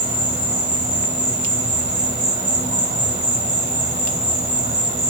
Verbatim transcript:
(no speech)